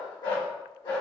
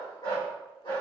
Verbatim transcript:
(no speech)